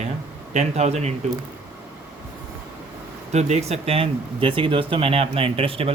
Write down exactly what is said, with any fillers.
हैं ten thousand into, तो देख सकते हैं जैसे कि दोस्तों मैंने अपना इंटरेस्ट टेबल